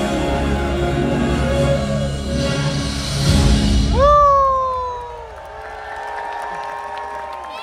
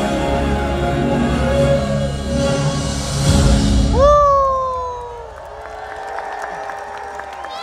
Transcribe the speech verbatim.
(no speech)